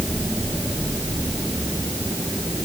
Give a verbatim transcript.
(no speech)